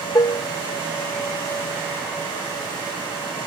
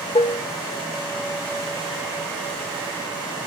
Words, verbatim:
(no speech)